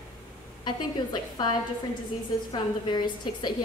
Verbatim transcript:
I think it was like five different diseases from the various ticks that he